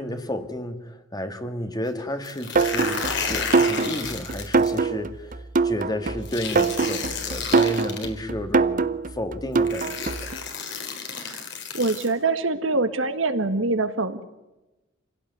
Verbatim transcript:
你的否定来说，你觉得他是持有意见，还是其实觉得是对你的专业能力是有种否定的感觉？我觉得是对我专业能力的否定。